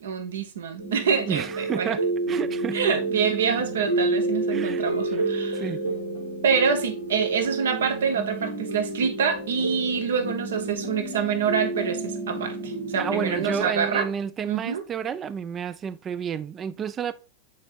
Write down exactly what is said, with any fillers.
Un Discman. Bien viejos, pero tal vez si nos encontramos uno. Sí. Pero sí, eh, esa es una parte, la otra parte es la escrita y luego nos haces un examen oral, pero ese es aparte. O sea, ah, bueno, yo en, en el tema este oral a mí me va siempre bien. Incluso la